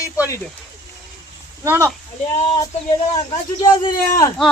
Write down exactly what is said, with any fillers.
પડી દે ના ના અલ્યા તો બેડા આંગા છૂટ્યા છે રે